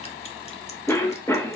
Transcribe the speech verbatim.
(no speech)